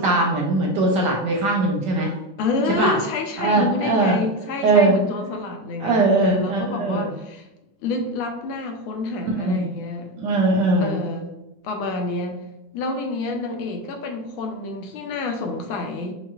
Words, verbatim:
ตาเหมือนเหมือนโจรสลัดไปข้างหนึ่งใช่ไหมเออใช่ป่ะใช่เออๆรู้ได้เออไงใช่เออๆเหมือนโจรสลัดเลยเออเออแล้วเออเออก็แบบว่าลึกลับหน้าค้นหาอืมอะไรอย่างเงี้ยเออเออเออประมาณเนี้ยแล้วทีเนี้ยนางเอกก็เป็นคนหนึ่งที่น่าสงสัย